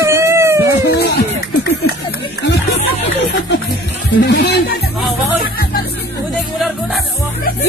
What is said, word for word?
Udah ular